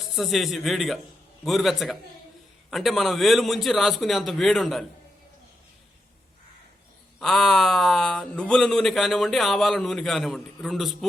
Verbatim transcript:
చేసి వేడిగా గోరువెచ్చగా, అంటే మనం వేలు ముంచి రాసుకునే అంత వేడి ఉండాలి. ఆ నువ్వుల నూనె కానివ్వండి, ఆవాల నూనె కానివ్వండి, రెండు స్పూన్